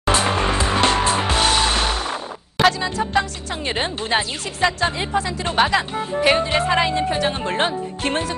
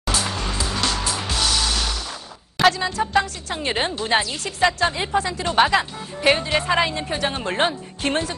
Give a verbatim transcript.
하지만 첫방 시청률은 무난히 십사 점 일 퍼센트로 마감. 배우들의 살아있는 표정은 물론 김은숙